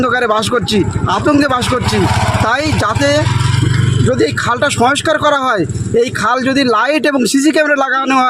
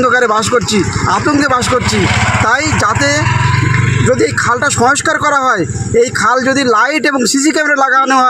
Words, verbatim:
অন্ধকারে বাস করছি, আতঙ্কে বাস করছি। তাই যাতে যদি এই খালটা সংস্কার করা হয়, এই খাল যদি লাইট এবং সিসি ক্যামেরা লাগানো হয়